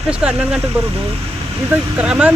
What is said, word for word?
Terus kan ngan tuh baru dulu itu keraman